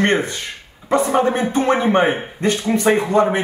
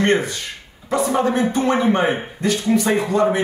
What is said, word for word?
meses, aproximadamente um ano e meio, desde que comecei regularmente